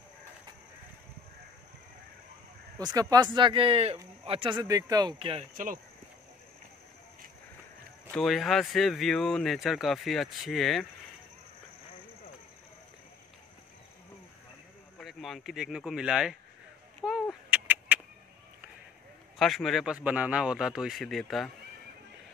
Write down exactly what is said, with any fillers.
उसका पास जाके अच्छा से देखता हूँ क्या है। चलो। तो यहाँ से व्यू नेचर काफ़ी अच्छी है। और एक मंकी देखने को मिला है। काश मेरे पास बनाना होता तो इसे देता।